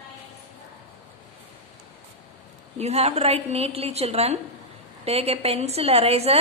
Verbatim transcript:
You have to write neatly, children. Take a pencil eraser.